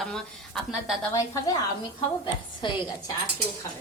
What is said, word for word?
আমার আপনার দাদাভাই খাবে, আমি খাবো, ব্যাস হয়ে গেছে, আর কেউ খাবে।